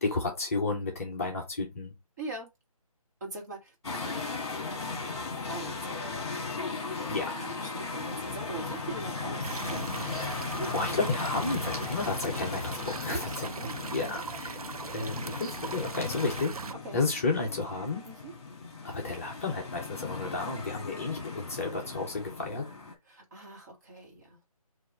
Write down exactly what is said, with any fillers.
Dekoration mit den Weihnachtshüten. Ja. Und sag mal Ja. Boah, ich glaube, wir haben seit längerer Zeit keinen Weihnachtsbaum mehr tatsächlich. Ja. Ähm, ist auch gar nicht so wichtig. Okay. Das ist schön, einen zu haben, Mhm. aber der lag dann halt meistens immer nur da und wir haben ja eh nicht mit uns selber zu Hause gefeiert. Ach, okay, ja.